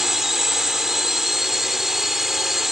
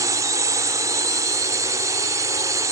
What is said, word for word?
(no speech)